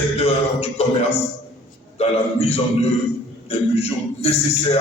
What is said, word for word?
secteur du commerce dans la mise en œuvre des mesures nécessaires